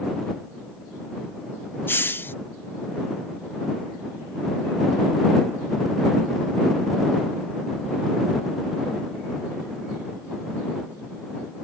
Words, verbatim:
(no speech)